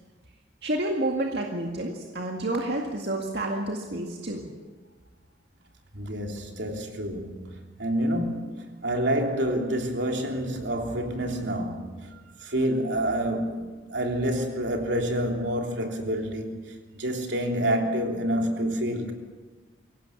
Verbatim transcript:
Schedule movement like meetings, and your health deserves calendar space too. Yes, that's true. And you know, I like the this versions of fitness now. Feel uh, a less pr- pressure, more flexibility, just staying active enough to feel